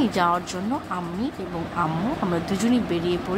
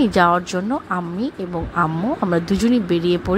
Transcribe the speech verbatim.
যাওয়ার জন্য আমি এবং আম্মু আমরা দুজনেই বেরিয়ে পড়ি।